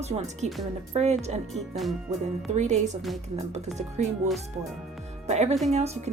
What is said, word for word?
You want to keep them in the fridge and eat them within three days of making them because the cream will spoil. But everything else you can